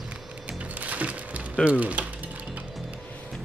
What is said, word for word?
Dude.